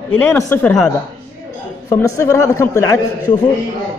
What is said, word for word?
إلين الصفر هذا. فمن الصفر هذا كم طلعت؟ شوفوا